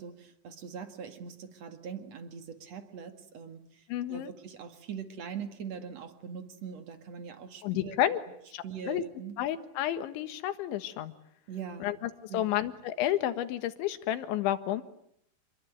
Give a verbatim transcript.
du was du sagst, weil ich musste grade denken an diese Tablets, ähm, die ja Mhm. wirklich auch viele kleine Kinder dann auch benutzen und da kann man ja auch Und die Spiele können drauf es schon, ne? Die sind spielen. zwei, drei und die schaffen das schon. Und dann Ja, hast du so ja. manche Ältere, die das nicht können und warum?